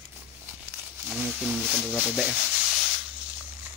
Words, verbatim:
Mungkin bukan beberapa bebek ya.